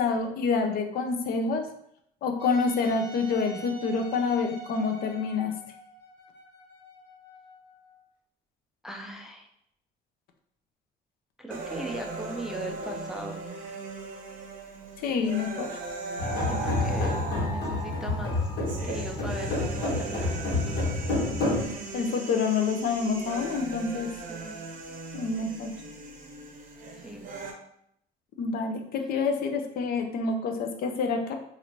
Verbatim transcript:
y darle consejos o conocer a tu yo del futuro para ver cómo terminaste? Ay, creo que iría con mi yo del pasado. Sí, mejor. Siento que necesita más que yo saber cómo va a terminar. El futuro no lo sabemos aún, entonces es mejor. Sí. Vale, ¿qué te iba a decir? Es que tengo cosas que hacer acá.